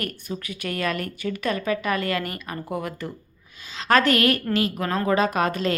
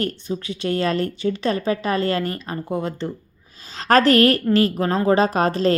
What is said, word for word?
సూక్షి చేయాలి, చెడు తలపెట్టాలి అని అనుకోవద్దు. అది నీ గుణం కూడా కాదులే.